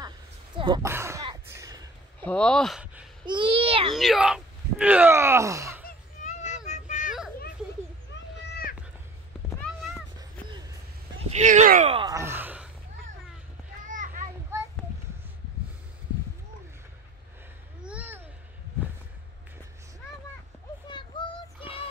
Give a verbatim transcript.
好。呀呀！呀！